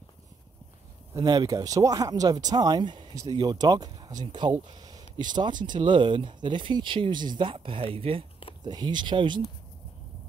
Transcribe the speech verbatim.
And there we go. So what happens over time is that your dog, as in Colt, is starting to learn that if he chooses that behaviour that he's chosen,